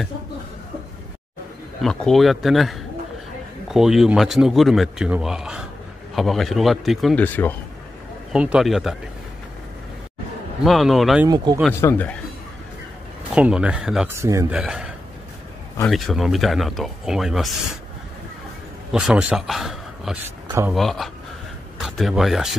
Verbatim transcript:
まあこうやってね、こういう街のグルメっていうのは幅が広がっていくんですよ。本当ありがたい。まああの ライン も交換したんで、今度ね楽水園で兄貴と飲みたいなと思います。ごちそうさまでした。明日は館林